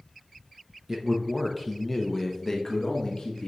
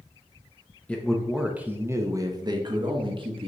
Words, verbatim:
It would work, he knew, if they could only keep the